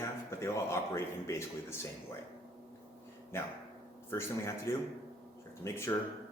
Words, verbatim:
have, but they all operate in basically the same way. Now, first thing we have to do, we have to make sure